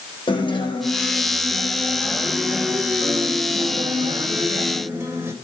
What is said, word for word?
(no speech)